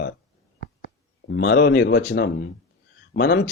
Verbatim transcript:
మరో నిర్వచనం, మనం